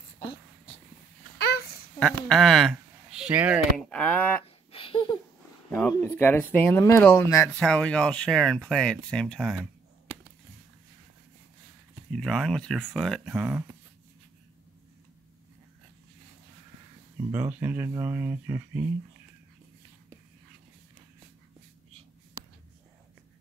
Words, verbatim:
Uh-uh. Sharing. Ah. Nope, it's got to stay in the middle, and that's how we all share and play at the same time. You drawing with your foot, huh? You both into drawing with your feet?